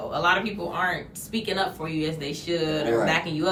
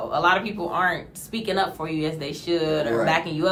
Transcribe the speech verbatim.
A lot of people aren't speaking up for you as they should or right. backing you up.